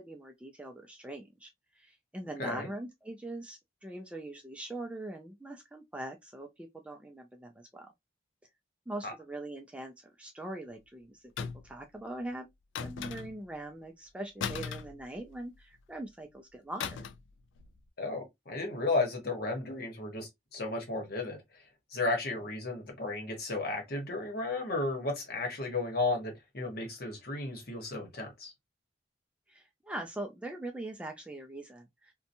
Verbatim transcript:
be more detailed or strange. In the non Okay. REM stages, dreams are usually shorter and less complex, so people don't remember them as well. Most of Ah, the really intense or story like dreams that people talk about happen during REM, especially later in the night when REM cycles get longer. oh, I didn't realize that the REM dreams were just so much more vivid. Is there actually a reason that the brain gets so active during REM, or what's actually going on that, you know, makes those dreams feel so intense? Yeah, so there really is actually a reason.